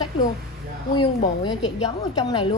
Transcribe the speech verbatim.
Sắc luôn, nguyên bộ nha chị, gió ở trong này luôn.